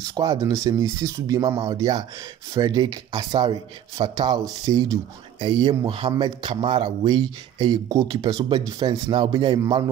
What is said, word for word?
squad no se me si so bi ma ma a Frederick Asare, Fatal Seidu, eye Mohamed Kamara wey eye goalkeeper so be defense now obenya Emmanuel